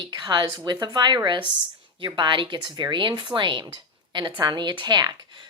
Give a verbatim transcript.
because with a virus, your body gets very inflamed and it's on the attack.